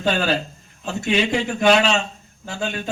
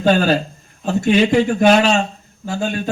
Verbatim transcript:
ಇದ್ದಾರೆ. ಅದಕ್ಕೆ ಏಕೈಕ ಕಾರಣ ನನ್ನಲ್ಲಿ